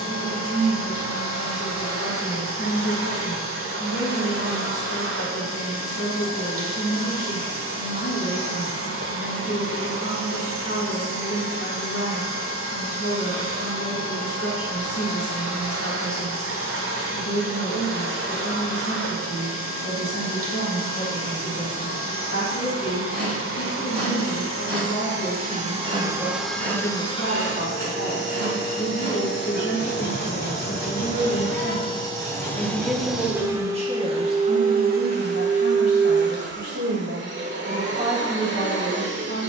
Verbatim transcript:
Comunque sono stati trovati insieme defunti. Invece avevano scoperto che il cervello dei medici non era sentito, neanche venivano mostrate elettrocardiograma controller and medical destruction citizen in South Essex. There is no evidence for any disentropy or disendoformed occupancy pattern. Accurately, people believe the molecular change was under the trial of head revealed the genetic change in the liver lymphangium, indivisible between chairs, only moving by hammer style, pursuing them with a five hundred dollars